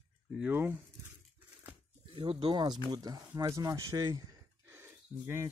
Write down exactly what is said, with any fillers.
Eu, eu dou umas mudas, mas eu não achei ninguém